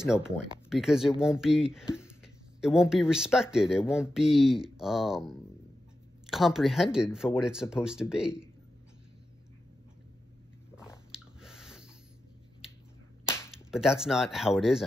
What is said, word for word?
no point, because it won't be, it won't be respected. It won't be um, comprehended for what it's supposed to be. But that's not how it is